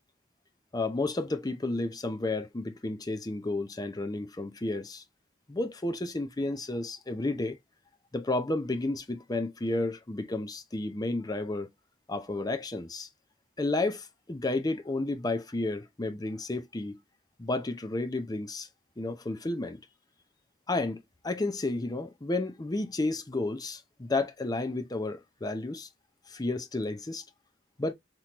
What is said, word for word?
Uh, most of the people live somewhere between chasing goals and running from fears. Both forces influence us every day. The problem begins with when fear becomes the main driver of our actions. A life guided only by fear may bring safety, but it rarely brings, you know, fulfillment. And I can say, you know, when we chase goals that align with our values, fear still exists, but